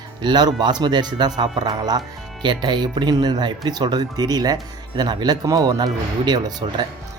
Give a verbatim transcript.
எல்லோரும் பாஸ்மதி அரிசி தான் சாப்பிட்றாங்களா கேட்டேன். எப்படின்னு நான் எப்படி சொல்கிறது தெரியல. இதை நான் விளக்கமாக ஒரு நாள் ஒரு வீடியோவில் சொல்கிறேன்.